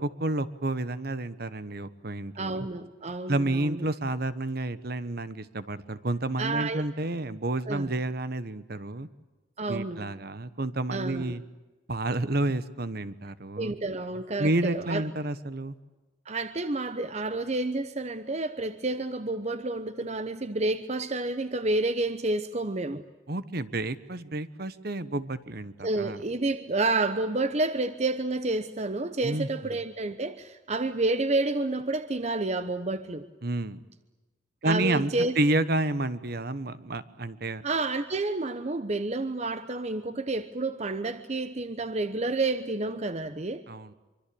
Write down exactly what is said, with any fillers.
ఒక్కొక్కళ్ళు ఒక్కో విధంగా తింటారండి ఒక్కో ఇంట్లో. అవును. ఇట్లా అవును. మీ అవును. ఇంట్లో సాధారణంగా ఎట్లా తినడానికి ఇష్టపడతారు? ఆ! ఎ కొంతమందేంటంటే భోజనం ఆ! జేయగానే తింటరు అవును. స్వీట్‌లాగా. ఆ! కొంతమంది పాలల్లో యేసుకొని తింటారు. తింటారు. అవును. కరెక్టే. మీరెట్లా అద్ తింటారసలు? అయితే మాది ఆ రోజు ఏం చేస్తారంటే ప్రత్యేకంగా బొబ్బట్లు వండుతున్నా అనేసి బ్రేక్‌ఫాస్ట్ అనేది ఇంకా వేరేగా ఏం చేసుకోము మేము. ఓకే. బ్రేక్‌ఫాస్ట్ బ్రేక్‌ఫాస్టే బొబ్బట్లు తింటారా? హ్మ్. ఇది ఆ! బొబ్బట్లే ప్రత్యేకంగా చేస్తాను. హుహు. చేసేటప్పుడేంటంటే అవి వేడి వేడిగా ఉన్నప్పుడే తినాలి ఆ బొబ్బట్లు. హ్మ్. కానీ అవి అంత చేసి తియ్యగా ఏమనిపియదా? మ మ అంటే ఆ! అంటే మనము బెల్లం వాడతాం. ఇంకొకటి ఎప్పుడు పండక్కి తింటాం. రెగ్యులర్‌గా ఏం తినం కదా అది. అవును.